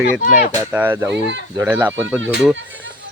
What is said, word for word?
येत नाहीत. आता जाऊ जोडायला, आपण पण जोडू.